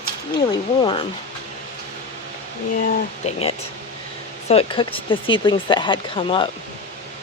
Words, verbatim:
really warm. Yeah, dang it. So it cooked the seedlings that had come up.